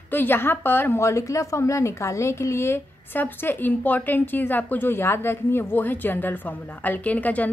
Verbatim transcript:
तो यहाँ पर मॉलिक्यूलर फॉर्मूला निकालने के लिए सबसे इम्पॉर्टेंट चीज़ आपको जो याद रखनी है वो है जनरल फॉर्मूला। अल्केन का जनरल